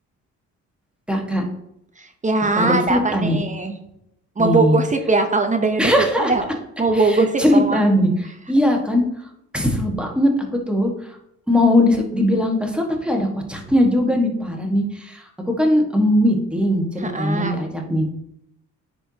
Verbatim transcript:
Kakak, Ya, apa ada apa gosip nih? nih? Mau bawa Ih, gosip ya? Kalau nadanya udah suka, ada mau bawa gosip kamu? cerita nih. Iya kan, kesel banget aku tuh. Mau di- dibilang kesel, tapi ada kocaknya juga nih, parah nih. Aku kan em, meeting ceritanya, Heeh. diajak meeting.